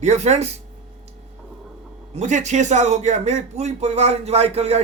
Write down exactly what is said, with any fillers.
dear friends, मुझे छह साल हो गया, मेरे पूरी परिवार एंजॉय कर रहा है